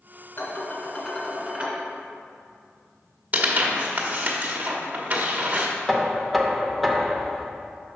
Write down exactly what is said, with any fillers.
(no speech)